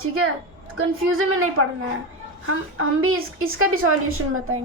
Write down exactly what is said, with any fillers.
ठीक है, कंफ्यूजन में नहीं पड़ना है। हम हम भी इस, इसका भी सॉल्यूशन बताएंगे।